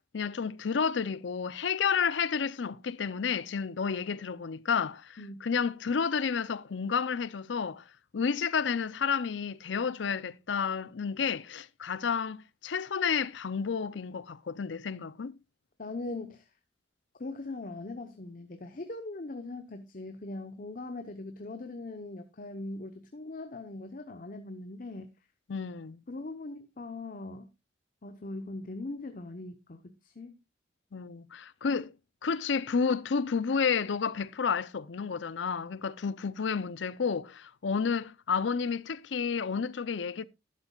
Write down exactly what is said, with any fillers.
그냥 좀 들어드리고 해결을 해드릴 수는 없기 때문에 지금 너 얘기 들어보니까 음, 그냥 들어드리면서 공감을 해줘서 의지가 되는 사람이 되어줘야겠다는 게 가장 최선의 방법인 것 같거든, 내 생각은. 나는 그렇게 생각을 안 해봤었네. 내가 해결을 한다고 생각했지. 그냥 공감해드리고 들어드리는 역할로도 충분하다는 걸 생각을 안 해봤는데, 음. 그러고 보니까, 맞아. 이건 내 문제가 아니니까, 그치? 어, 그, 그렇지. 부, 두 부부의 너가 백 퍼센트 알 수 없는 거잖아. 그러니까 두 부부의 문제고, 어느, 아버님이 특히 어느 쪽에 얘기